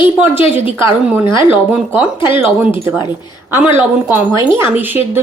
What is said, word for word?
এই পর্যায়ে যদি কারোর মনে হয় লবণ কম, তাহলে লবণ দিতে পারে। আমার লবণ কম হয়নি, আমি সেদ্ধ